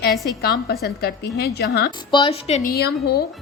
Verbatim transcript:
ऐसे काम पसंद करती हैं जहां स्पष्ट नियम हो